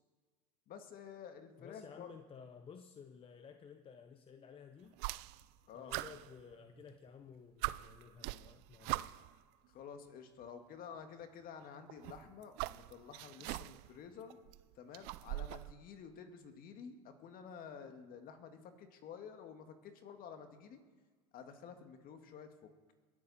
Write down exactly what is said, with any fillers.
بس آه، بس يا الفراخ عم برضه. انت بص ال- الاكل اللي انت لسه قايل عليها دي، اه اجي لك اجي لك يا عم ونعملها دلوقتي مع بعض. خلاص قشطة، لو كده انا كده كده انا عندي اللحمة مطلعها لسه من الفريزر. تمام، على ما تجيلي وتلبس وتجيلي اكون انا اللحمة دي فكت شوية، لو ما فكتش برضو على ما تجيلي ادخلها في الميكرويف شوية تفك.